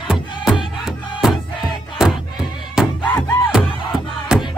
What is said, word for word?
(no speech)